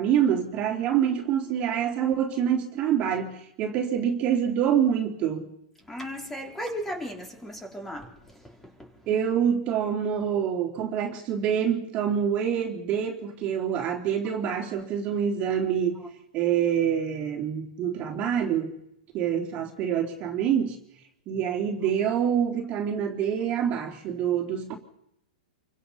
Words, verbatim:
Minas para realmente conciliar essa rotina de trabalho. E eu percebi que ajudou muito. Ah, sério? Quais vitaminas você começou a tomar? Eu tomo complexo B, tomo E, D, porque eu, a D deu baixa. Eu fiz um exame é, no trabalho, que eu faço periodicamente, e aí deu vitamina D abaixo do, dos